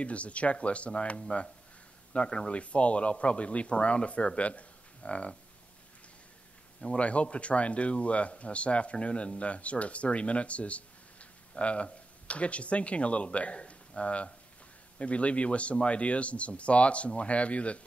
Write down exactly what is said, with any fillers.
is the checklist, and I'm uh, not going to really follow it. I'll probably leap around a fair bit. Uh, and what I hope to try and do uh, this afternoon in uh, sort of thirty minutes is uh, get you thinking a little bit. Uh, maybe leave you with some ideas and some thoughts and what have you that